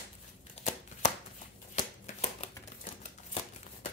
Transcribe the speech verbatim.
(no speech)